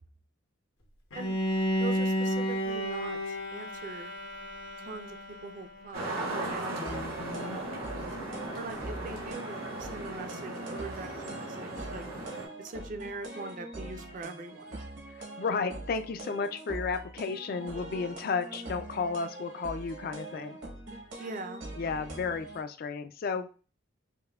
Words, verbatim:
And those are specifically not answer tons of people who apply. Or like if they do send a message or reject a message, like it's a generic one that they use for everyone. Right. Thank you so much for your application. We'll be in touch. Don't call us, we'll call you kind of thing. Yeah. Yeah, very frustrating. So